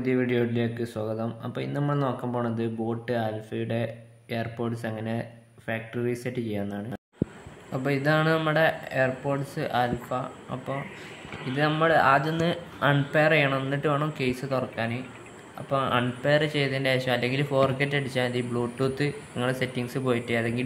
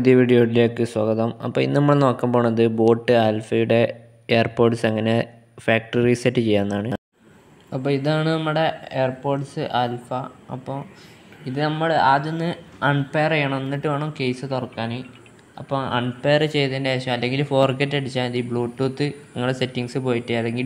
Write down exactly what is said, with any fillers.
പുതിയ വീഡിയോയിലേക്ക് സ്വാഗതം. അപ്പോൾ ഇന്ന് നമ്മൾ നോക്കാൻ പോകുന്നത് ബോട്ട് ആൽഫയുടെ എയർപോഡ്സ് എങ്ങനെ ഫാക്ടറി റീസെറ്റ് ചെയ്യാമെന്നാണ്. അപ്പോൾ ഇതാണ് നമ്മുടെ എയർപോഡ്സ് ആൽഫ. അപ്പോൾ ഇത് നമ്മൾ ആദ്യം ഒന്ന് അൺപെയർ ചെയ്യണം, എന്നിട്ട് വേണം കേസ് തുറക്കാൻ. അപ്പോൾ അൺപെയർ ചെയ്തതിന് ശേഷം അല്ലെങ്കിൽ ഫോർഗെറ്റ് അടിച്ചാൽ മതി. ബ്ലൂടൂത്ത് നിങ്ങളുടെ സെറ്റിങ്സ് പോയിട്ട് അല്ലെങ്കിൽ